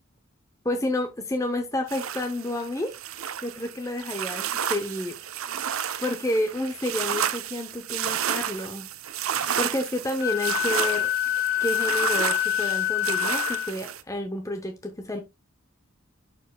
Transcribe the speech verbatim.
Pues si no, si no me está afectando a mí, yo creo que lo dejaría seguir. Porque, uy, sería muy choqueante tú matarlo. Porque es que también hay que ver qué generó que fueran zombies, ¿no? Si fue algún proyecto que salió